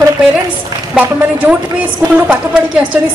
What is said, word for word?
parents बापा मैंने जो स्कूल पाठ पढ़ी आस